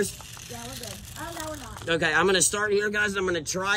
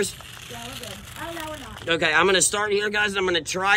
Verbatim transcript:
Yeah, we're good. Oh, no, we're not. Okay, I'm going to start here, guys. I'm going to try